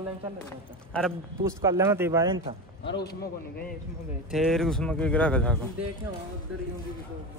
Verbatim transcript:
अरे पूछ कर लेना ते बायन था। अरे उसमें को नहीं गए, इसमें गए थे, उसमें के गिरा का था को देखे वहां उधर यूं भी तो